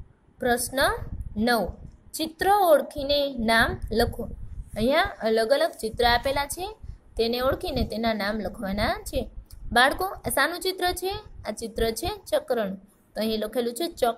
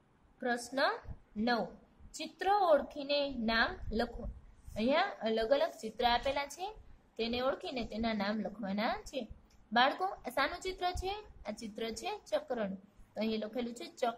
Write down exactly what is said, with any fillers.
પ્રશ્ન નવ, ચિત્ર ઓળખીને નામ લખો. અહીંયા અલગ અલગ ચિત્ર આપેલા છે, તેને ઓળખીને તેના નામ લખવાના છે. બાળકો, આ શાનું ચિત્ર છે? આ ચિત્ર છે ચક્રનું. તો અહીં લખેલું છે ચક્ર.